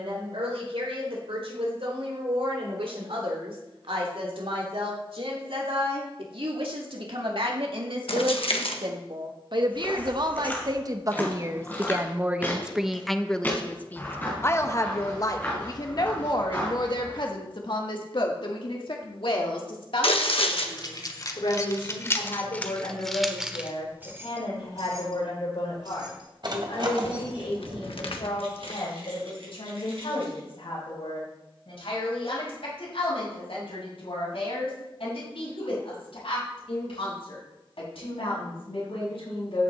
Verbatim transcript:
In an early period that virtue was its only reward, and a wish in others, I says to myself, Jim, says I, if you wishes to become a magnate in this village, be sinful. By the beards of all my sainted buccaneers, began Morgan, springing angrily to his feet, I'll have your life, that we can no more ignore their presence upon this boat than we can expect whales to spout the The Revolution had had the word under Robespierre, the cannon had had the word under Bonaparte. It was under Louis the eighteenth and Charles the tenth that it was the turn of intelligence to have the word. An entirely unexpected element has entered into our affairs, and it behoveth us to act in concert. Like two mountains midway between those